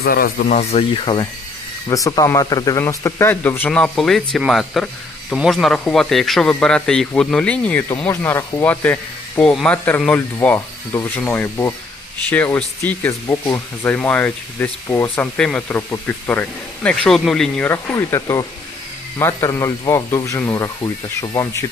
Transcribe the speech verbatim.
Зараз до нас заїхали. Висота метр дев'яносто п'ять, довжина полиці метр. То можна рахувати, якщо ви берете їх в одну лінію, то можна рахувати по метр нуль два довжиною, бо ще ось стійки з боку займають десь по сантиметру, по півтори. Ну, якщо одну лінію рахуєте, то метр нуль два в довжину рахуйте, щоб вам чітко